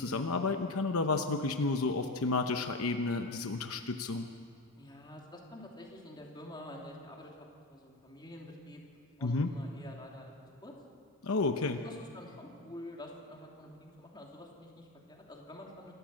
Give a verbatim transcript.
zusammenarbeiten kann oder war es wirklich nur so auf thematischer Ebene, diese Unterstützung? Ja, also das kam tatsächlich in der Firma, in der ich gearbeitet habe. Das war so 'n Familienbetrieb, kommt immer Mhm. eher leider etwas kurz. Oh, Und okay. das ist dann schon cool, das mit 'ner Handvoll im Team zu machen. Also, so was finde ich nicht verkehrt. Also, wenn man schon mit